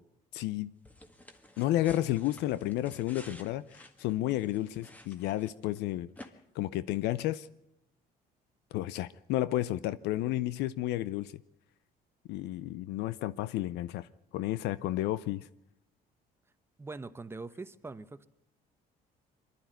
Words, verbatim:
Si no le agarras el gusto en la primera o segunda temporada, son muy agridulces y ya después de como que te enganchas, pues ya, no la puedes soltar, pero en un inicio es muy agridulce y no es tan fácil enganchar. Con esa, con The Office. Bueno, con The Office para mí fue